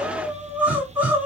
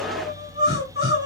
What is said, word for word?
(no speech)